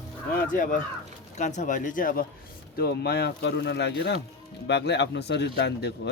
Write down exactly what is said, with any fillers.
उहाँ चाहिँ अब कान्छा भाइले चाहिँ अब त्यो माया करुणा लागेर बाघलाई आफ्नो शरीर दान दिएको